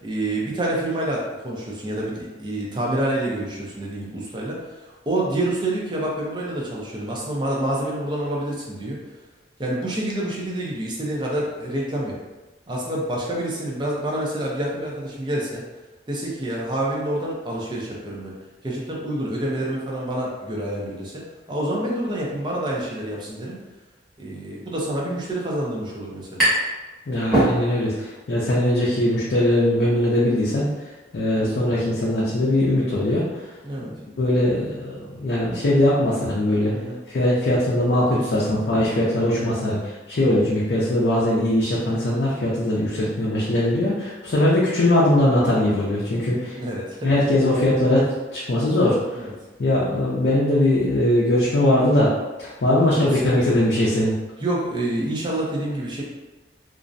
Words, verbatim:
Ee, bir tane firmayla konuşuyorsun ya da bir e, tamirhaneyle görüşüyorsun dediğim gibi ustayla. O diğer usta diyor ki ya bak ben burayla da çalışıyorum. Aslında ma- malzemeyi buradan alabilirsin diyor. Yani bu şekilde bu şekilde gidiyor. İstediğin kadar reklam yap. Aslında başka birisinin, bana mesela bir arkadaşım gelse dese ki ya Havil'in oradan alışveriş yapıyorum ben. Gerçekten uygun, ödemelerimi falan bana göre ayarlıyor dese. Ha o zaman ben de oradan yapayım, bana da aynı şeyleri yapsın derim. Ee, bu da sana bir müşteri kazandırmış olur mesela. Yani öyle. Yani sen önceki müşterileri memnun edebildiysen e, sonraki insanlar için de bir ümit oluyor. Evet. Böyle yani şey de yapmasın hani böyle fiyat, fiyatını da makul tutarsan, fahiş fiyatlara uçmasın. Şey oluyor çünkü piyasada bazen iyi iş yapan insanlar fiyatını da yükseltmeye başlayabiliyor. Bu sefer de küçülme adımlarını atan gibi oluyor. Çünkü evet. herkes o fiyatlara çıkması zor. Evet. Ya benim de bir e, görüşme vardı da var mı aşağı bir istediğin bir şey senin? Yok e, inşallah dediğim gibi şey